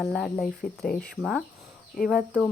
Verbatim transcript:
Malnad life with Reshma. ಇವತ್ತು